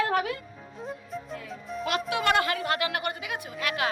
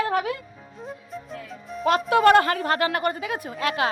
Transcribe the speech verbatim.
ভাবে কত বড় হাঁড়ি ভাত রান্না করেছে দেখেছো একা।